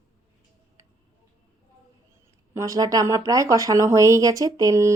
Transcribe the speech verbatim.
মশলাটা আমার প্রায় কষানো হয়েই গেছে, তেল